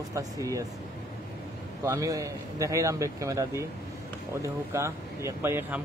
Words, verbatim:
অবস্থা সিরিয়াস। তো আমি দেখাইলাম ব্যাক ক্যামেরা দিয়ে, ও দেখুকা এক ভাইয়ে কাম